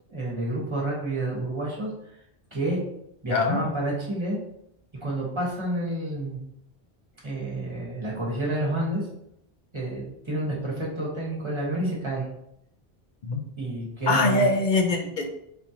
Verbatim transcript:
en el grupo de rugby de uruguayos que viajaban para Chile y cuando pasan el, eh, la cordillera de los Andes, eh, tiene un desperfecto técnico del avión y se cae. Y queda, ah, ya, ya, ya, ya.